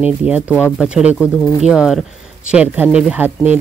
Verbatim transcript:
ने दिया तो अब बछड़े को धोऊंगी और शेर खान ने भी हाथ में